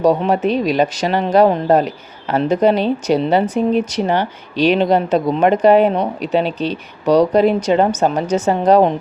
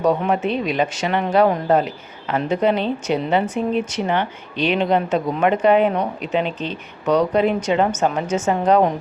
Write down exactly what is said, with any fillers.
బహుమతి విలక్షణంగా ఉండాలి. అందుకని చందన్ సింగ్ ఇచ్చిన ఏనుగంత గుమ్మడికాయను ఇతనికి బహుకరించడం సమంజసంగా ఉంటుంది.